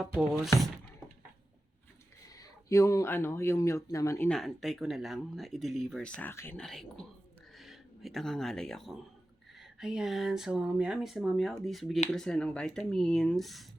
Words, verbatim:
Tapos, yung ano, yung milk naman, inaantay ko na lang na i-deliver sa akin. Aray ko. Wait, nangangalay ako. Ayan, so mga miyami, sa mga miyawdis, bigay ko na sila ng vitamins.